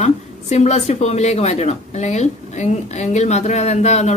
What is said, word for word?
simplest ഫോമിലേക്ക് മാറ്റണം, അല്ലെങ്കിൽ എങ്കിൽ മാത്രമേ അതെന്താ